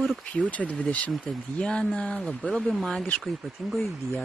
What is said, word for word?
Rugpjūčio dvidešimtą dieną labai labai magiškoj, ypatingoj vietoje.